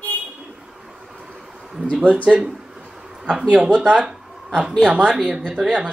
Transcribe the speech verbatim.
বলছেন আপনি অবতার, আপনি আমার এর ভেতরে আমার